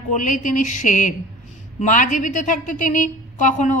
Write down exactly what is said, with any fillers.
করলেই তিনি শের। মা জীবিত থাকতে তিনি কখনো